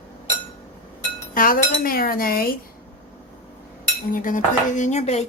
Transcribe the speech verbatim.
out of the marinade. And you're going to put it in your baking